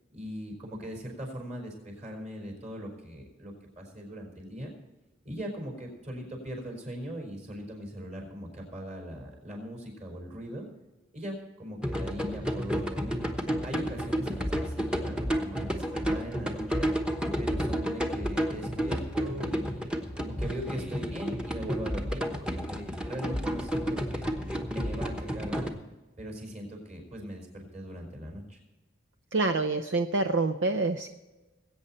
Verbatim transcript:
y como que de cierta forma despejarme de todo lo que lo que pasé durante el día, y ya como que solito pierdo el sueño y solito mi celular como que apaga la la música o el ruido, y ya, como que de ahí ya puedo dormir. Hay ocasiones en las que sí llegan como a despertar en la noche, pero suele que despierto y como que veo que estoy bien y me vuelvo a dormir, porque realmente no siento que me levante cada pero sí siento que, pues, me desperté durante la noche. Claro, y eso interrumpe de